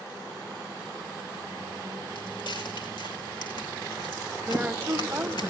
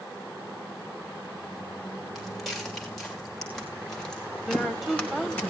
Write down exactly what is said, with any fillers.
Nah,